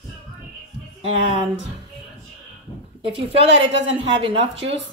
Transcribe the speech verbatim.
And if you feel that it doesn't have enough juice,